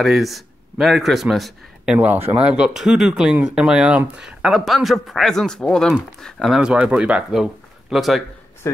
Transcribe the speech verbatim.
is Merry Christmas in Welsh. And I've got two ducklings in my arm and a bunch of presents for them. And that is why I brought you back, though. It looks like